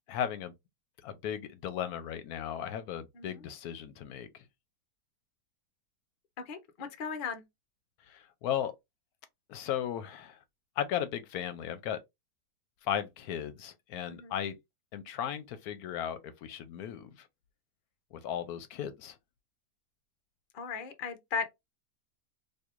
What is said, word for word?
having a a big dilemma right now. I have a big Mhm. decision to make. Okay, what's going on? Well, so I've got a big family. I've got five kids, and Mhm. I am trying to figure out if we should move with all those kids. All right, I that